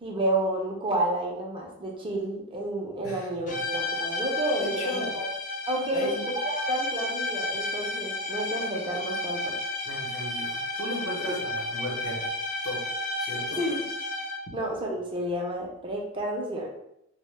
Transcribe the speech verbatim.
veo un koala y nada más, de chill en, en la nieve. Okay, sí. Ok, está en familia, entonces no hay que acercarnos tanto. Entendido. Tú le encuentras a la muerte a todo, ¿cierto? No, solo se llama precaución.